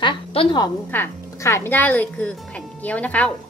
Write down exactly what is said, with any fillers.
ค่ะต้นหอมค่ะขาดไม่ได้เลยคือแผ่นเกี๊ยวนะคะ